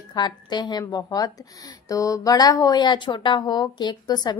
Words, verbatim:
काटते हैं बहुत, तो बड़ा हो या छोटा हो केक तो सभी